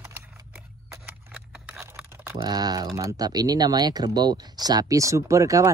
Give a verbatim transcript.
Wow, mantap. Ini namanya kerbau sapi super, kawan.